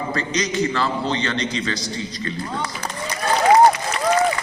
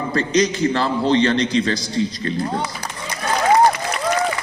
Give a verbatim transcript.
पे एक ही नाम हो, यानी कि वेस्टीज के लीडर्स।